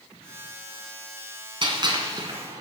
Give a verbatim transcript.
(no speech)